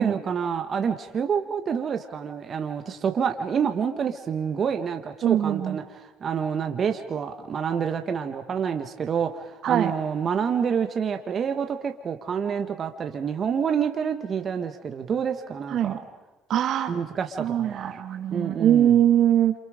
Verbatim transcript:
いうのかなあ、でも中国語ってどうですか？あの、あの私そこまで、今本当にすんごいなんか超簡単な、あの、な、ベーシックは学んでるだけなんでわからないんですけど、あはい。の、学んでるうちにやっぱり英語と結構関連とかあったりじゃ、日本語に似てるって聞いたんですけど、どうですかなんはい。か、ああ、難しさとかどうだは。うんうろうね。ん。うーん。